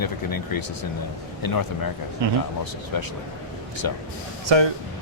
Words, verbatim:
significant increases in the, in North America, mm-hmm. uh, most especially. So, so